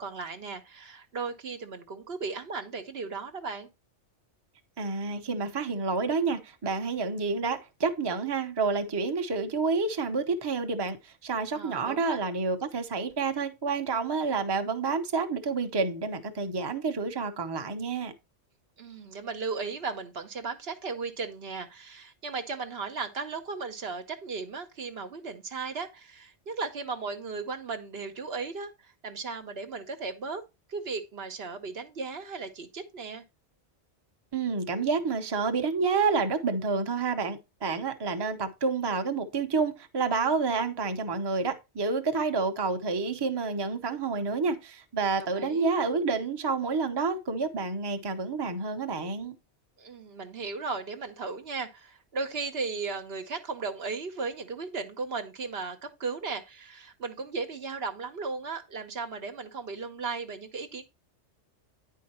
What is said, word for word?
Còn lại nè, đôi khi thì mình cũng cứ bị ám ảnh về cái điều đó đó bạn. À, khi mà phát hiện lỗi đó nha, bạn hãy nhận diện đã, chấp nhận ha, rồi là chuyển cái sự chú ý sang bước tiếp theo đi bạn. Sai sót Ờ, nhỏ đúng đó đó. là điều có thể xảy ra thôi. Quan trọng á, là bạn vẫn bám sát được cái quy trình để bạn có thể giảm cái rủi ro còn lại nha. Ừm, để mình lưu ý và mình vẫn sẽ bám sát theo quy trình nha. Nhưng mà cho mình hỏi là có lúc á mình sợ trách nhiệm á khi mà quyết định sai đó, nhất là khi mà mọi người quanh mình đều chú ý đó, làm sao mà để mình có thể bớt cái việc mà sợ bị đánh giá hay là chỉ trích nè? Ừm, cảm giác mà sợ bị đánh giá là rất bình thường thôi ha bạn. Bạn á, là nên tập trung vào cái mục tiêu chung là bảo vệ an toàn cho mọi người đó. Giữ cái thái độ cầu thị khi mà nhận phản hồi nữa nha. Và Đồng tự đánh giá ý. ở quyết định sau mỗi lần đó cũng giúp bạn ngày càng vững vàng hơn á bạn. Ừm, mình hiểu rồi, để mình thử nha. Đôi khi thì, ờ, người khác không đồng ý với những cái quyết định của mình khi mà cấp cứu nè, mình cũng dễ bị dao động lắm luôn á, làm sao mà để mình không bị lung lay bởi những cái ý kiến